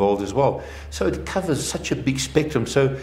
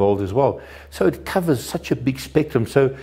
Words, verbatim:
involved as well. So it covers such a big spectrum. So